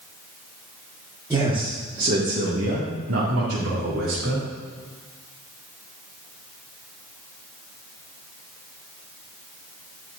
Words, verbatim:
"Yes," said Sylvia, not much above a whisper.